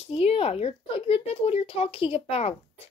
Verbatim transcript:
Yeah, you're, you're that's what you're talking about.